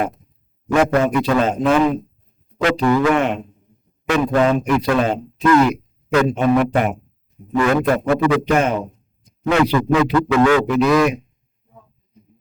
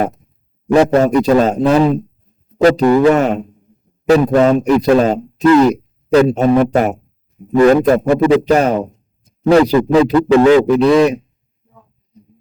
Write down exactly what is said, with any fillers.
และความอิสระนั้นก็ถือว่าเป็นความอิสระที่เป็นอมตะเหมือนกับพระพุทธเจ้าไม่สุขไม่ทุกข์บนโลกนี้